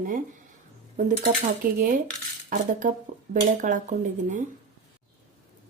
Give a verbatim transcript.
ಒಂದು ಕಪ್ ಅಕ್ಕಿಗೆ ಅರ್ಧ ಕಪ್ ಬೇಳೆಕಾಳು ಹಾಕೊಂಡಿದ್ದೀನಿ.